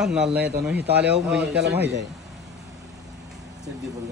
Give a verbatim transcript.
नाही येतो ना, इथं आल्यावर म्हणजे त्याला माहित आहे.